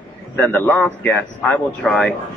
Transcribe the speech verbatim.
Then the last guess, I will try